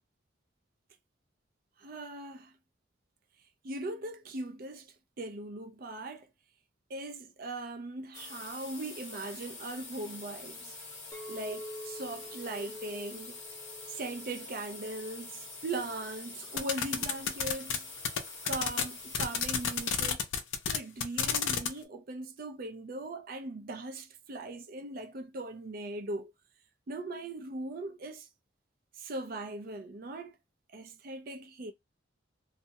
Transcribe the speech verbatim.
You know, the cutest Delulu part is um, how we imagine our home vibes, like soft lighting, scented candles, plants, cozy blankets, calm, calming music. The real me opens the window and dust flies in like a tornado. Now my room is survival, not aesthetic hate.